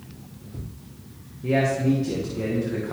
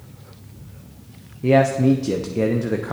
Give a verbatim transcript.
He asked Mitya to get into the car.